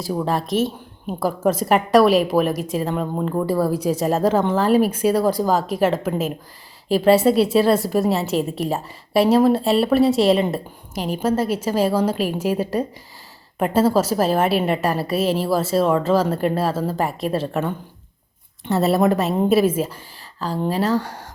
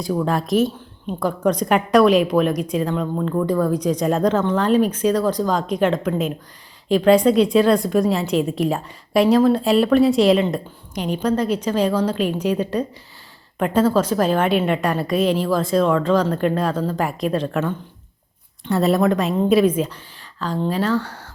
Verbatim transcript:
ചൂടാക്കി കുറച്ച് കട്ട പോലെയായി പോലോ കിച്ചടി നമ്മൾ മുൻകൂട്ടി വേവിച്ച് വെച്ചാൽ. അത് റംസാനിൽ മിക്സ് ചെയ്ത് കുറച്ച് ബാക്കി കിടപ്പുണ്ടേനു. ഈ പ്രാവശ്യത്തെ കിച്ചടി റെസിപ്പി ഒന്നും ഞാൻ ചെയ്തിട്ടില്ല. കഴിഞ്ഞ മുൻ എല്ലപ്പോഴും ഞാൻ ചെയ്യലുണ്ട്. ഇനിയിപ്പോൾ എന്താ കിച്ചൺ വേഗം ഒന്ന് ക്ലീൻ ചെയ്തിട്ട് പെട്ടെന്ന് കുറച്ച് പരിപാടി ഉണ്ട് കേട്ടോ എനിക്ക്. ഇനി കുറച്ച് ഓർഡർ വന്നിട്ടുണ്ട്, അതൊന്ന് പാക്ക് ചെയ്തെടുക്കണം. അതെല്ലാം കൊണ്ട് ഭയങ്കര ബിസിയാണ്. അങ്ങനെ